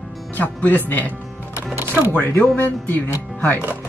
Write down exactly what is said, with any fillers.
キャップですね。しかもこれ両面っていうね。はい。